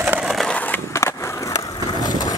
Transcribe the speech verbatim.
(no speech)